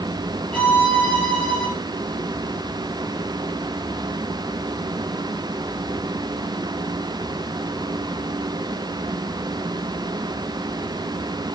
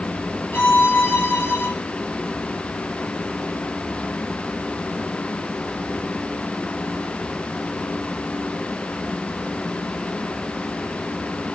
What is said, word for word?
(no speech)